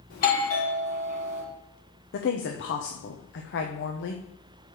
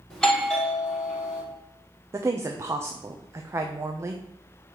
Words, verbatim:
The thing's impossible, I cried warmly.